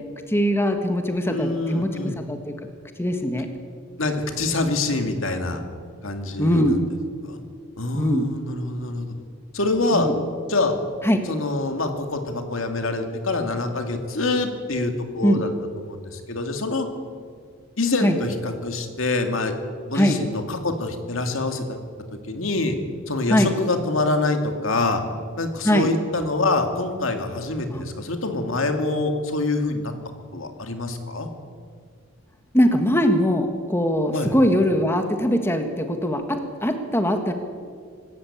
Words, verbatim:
口が手持ち無沙汰、手持ち無沙汰っていうか、口ですね。なんか口寂しいみたいな感じなんですか？ああ、うん。なるほどなるほど。それは、じゃあ、はい。その、まあ、ここタバコやめられてからななかげつっていうところだったうん。と思うんですけど、じゃあその以前と比はい。較して、まあ、ごはい。自身の過去と照らし合わせた時に、その夜はい。食が止まらないとか、なんかはい。そういったのは今回が初めてですか？それとも前もそういう風になったことはありますか？なんか前も、こう、はい。すごい夜わーって食べちゃうってことはああったはあった